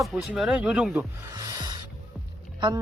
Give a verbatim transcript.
보시면은 요 정도 한